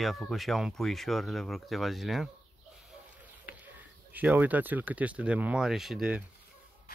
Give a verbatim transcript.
A făcut și ea un puișor de vreo câteva zile. Și ia uitați-l cât este de mare și de